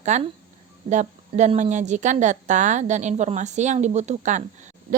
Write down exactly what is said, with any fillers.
dan menyajikan data dan informasi yang dibutuhkan.